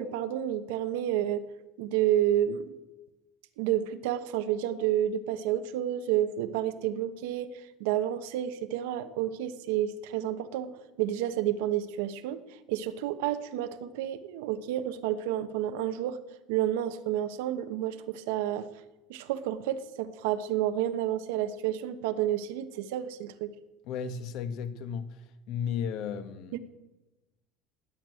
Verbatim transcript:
pardon, il permet, heu, de de plus tard, enfin, je veux dire de de passer à autre chose, heu, de pas rester bloqué, d'avancer et cetera. OK, c'est c'est très important, mais déjà ça dépend des situations et surtout: «Ah, tu m'as trompé, OK, on se parle plus en pendant un jour, le lendemain on se remet ensemble». Moi je trouve ça je trouve qu'en fait ça fera absolument rien d'avancer à la situation de pardonner aussi vite, c'est ça aussi le truc. Ouais, c'est ça exactement. Mais, hem